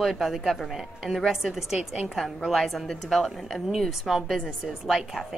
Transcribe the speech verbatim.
employed by the government, and the rest of the state's income relies on the development of new small businesses like cafes.